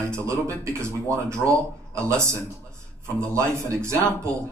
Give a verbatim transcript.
a little bit because we want to draw a lesson from the life and example